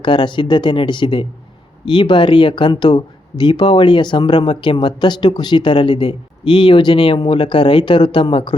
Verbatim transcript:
ಸರ್ಕಾರ ಸಿದ್ಧತೆ ನಡೆಸಿದೆ. ಈ ಬಾರಿಯ ಕಂತು ದೀಪಾವಳಿಯ ಸಂಭ್ರಮಕ್ಕೆ ಮತ್ತಷ್ಟು ಖುಷಿ ತರಲಿದೆ. ಈ ಯೋಜನೆಯ ಮೂಲಕ ರೈತರು ತಮ್ಮ